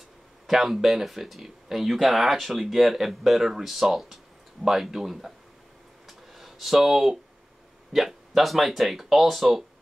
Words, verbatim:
can benefit you, and you can actually get a better result by doing that. So yeah, that's my take. Also,